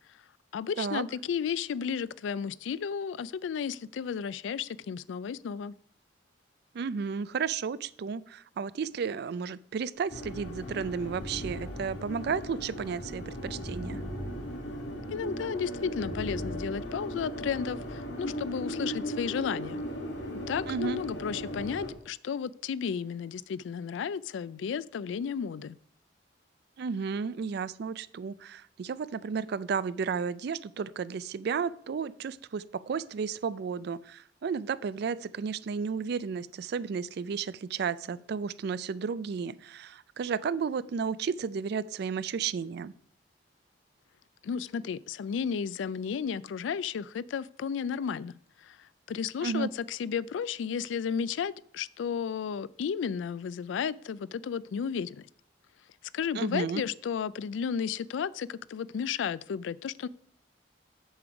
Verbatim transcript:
Обычно Так. такие вещи ближе к твоему стилю, особенно если ты возвращаешься к ним снова и снова. Мгм. Хорошо, учту. А вот если, э, может, перестать следить за трендами вообще, это помогает лучше понять свои предпочтения? Иногда действительно полезно сделать паузу от трендов, ну, чтобы услышать свои желания. Так Мгм. намного проще понять, что вот тебе именно действительно нравится без давления моды. Мгм. Ясно, учту. Я вот, например, когда выбираю одежду только для себя, то чувствую спокойствие и свободу. Но иногда появляется, конечно, и неуверенность, особенно если вещь отличается от того, что носят другие. Скажи, а как бы вот научиться доверять своим ощущениям? Ну, смотри, сомнения из-за мнения окружающих– это вполне нормально. Мгм. Прислушиваться к себе проще, если замечать, что именно вызывает вот эту вот неуверенность. Скажи, бывает Мгм. ли, что определенные ситуации как-то вот мешают выбрать то, что